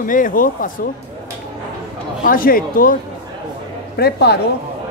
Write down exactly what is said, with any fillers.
Errou, passou. Ajeitou. Preparou.